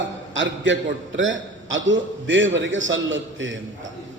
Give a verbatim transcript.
ಅರ್ಘ್ಯ ಕೊಟ್ರೆ ಅದು ದೇವರಿಗೆ ಸಲ್ಲುತ್ತೆ ಅಂತ.